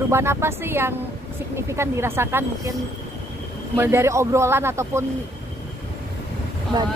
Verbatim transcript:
Perubahan apa sih yang signifikan dirasakan mungkin dari obrolan ataupun uh,